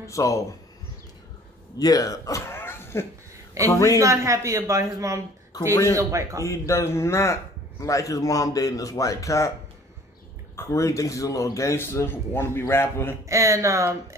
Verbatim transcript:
So, yeah. And Kareem, he's not happy about his mom Kareem, dating a white cop. He does not like his mom dating this white cop. Kareem thinks he's a little gangster, wannabe rapper. And, um...